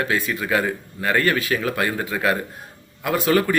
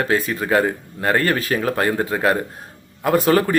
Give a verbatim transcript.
பேசிட்டு இருக்காரு, நிறைய விஷயங்களை பகிர்ந்துட்டு இருக்காரு. அவர் சொல்லக்கூடிய